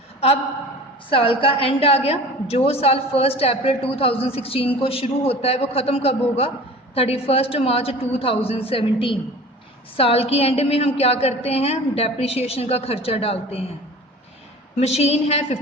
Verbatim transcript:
अब साल का एंड आ गया, जो साल first April two thousand sixteen को शुरू होता है वो ख़त्म कब होगा, thirty first March two thousand seventeen. साल की एंड में हम क्या करते हैं, डेप्रिसिएशन का खर्चा डालते हैं। मशीन है